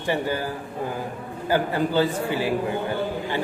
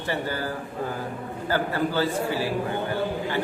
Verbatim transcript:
and the uh, employees feeling very well. And